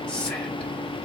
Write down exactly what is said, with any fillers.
Send.